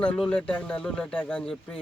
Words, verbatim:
నల్లులు attack నల్లులు attack అని చెప్పి